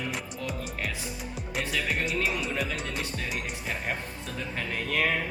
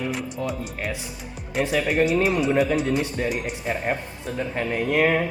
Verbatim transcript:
O I S. Yang saya pegang ini menggunakan jenis dari X R F. Sederhananya